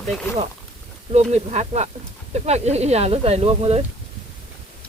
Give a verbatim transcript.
เด็กอีกบอกรวมหนึ่งพักละจะพักอีกอย่างแล้วใส่รวมมาเลย